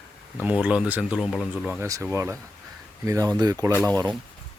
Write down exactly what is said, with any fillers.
நம்ம ஊரில் வந்து செந்துளம்பழம்னு சொல்லுவாங்க, செவ்வாழை. இனி தான் வந்து குலைலாம் வரும்.